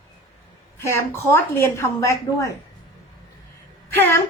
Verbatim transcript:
แถมคอร์สเรียนทำแว็กด้วยแถม